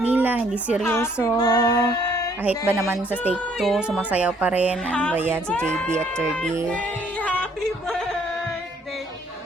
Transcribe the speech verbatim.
nila, hindi seryoso. Kahit ba naman sa take two, sumasayaw pa rin. Ano ba yan, si J B at thirty.